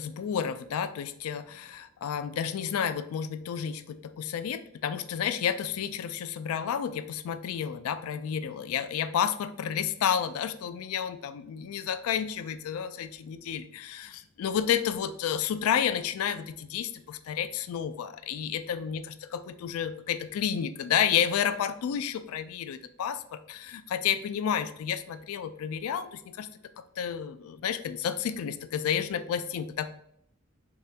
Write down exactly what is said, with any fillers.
сборов, да, то есть, э, а, даже не знаю, вот, может быть, тоже есть какой-то такой совет, потому что, знаешь, я-то с вечера все собрала, вот я посмотрела, да, проверила, я, я паспорт пролистала, да, что у меня он там не не заканчивается, да, на следующей неделе. Но вот это вот э, с утра я начинаю вот эти действия повторять снова. И это, мне кажется, какой-то уже какая-то клиника, да. Я и в аэропорту еще проверю этот паспорт, хотя я понимаю, что я смотрела, проверяла. То есть, мне кажется, это как-то, э, знаешь, какая-то зацикленность, такая заезженная пластинка. Так